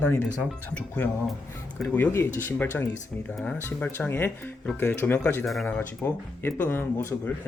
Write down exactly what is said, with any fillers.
단이 돼서 참 좋고요. 그리고 여기에 이제 신발장이 있습니다. 신발장에 이렇게 조명까지 달아놔가지고 예쁜 모습을